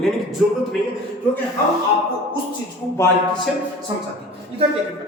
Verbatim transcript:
लेने की जरूरत नहीं है, क्योंकि हम आपको उस चीज को बारीकी से समझाते हैं। इधर देखिए